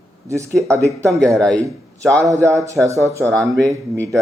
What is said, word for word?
जिसकी अधिकतम गहराई चार हज़ार छः सौ चौरानवे मीटर